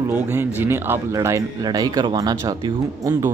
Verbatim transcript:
लोग हैं जिन्हें आप लड़ाई लड़ाई करवाना चाहते हो, उन दोनों